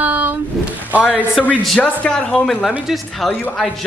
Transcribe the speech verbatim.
Um. All right, so we just got home and let me just tell you, I just